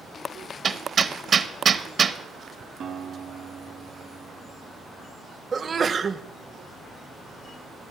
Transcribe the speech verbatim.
(no speech)